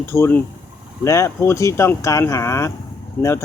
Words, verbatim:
ทุนและผู้ที่ต้องการหาแนว